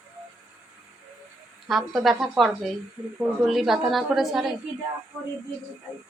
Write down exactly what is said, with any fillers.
হাত তো ব্যথা করবেই, কুণ্ডলি ব্যথা না করে ছাড়ে।